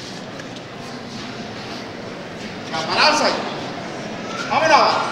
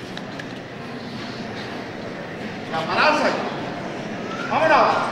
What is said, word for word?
Nah, pararse ahí. Vamos a